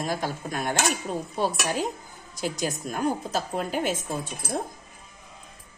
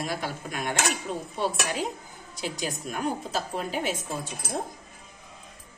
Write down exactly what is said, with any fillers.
కలుపుకున్నాం కదా, ఇప్పుడు ఉప్పు ఒకసారి చెక్ చేసుకుందాం. ఉప్పు తక్కువ అంటే వేసుకోవచ్చు. ఇప్పుడు